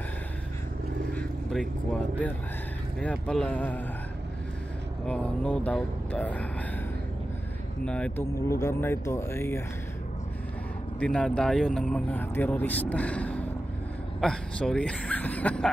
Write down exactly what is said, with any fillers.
breakwater. Kaya pala uh, no doubt uh, na itong lugar na ito ay uh, dinadayo ng mga terorista. Ah, sorry.